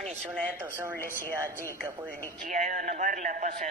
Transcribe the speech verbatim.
Ni suneto son lesiaji ka pwede kiyayo na barla pa sa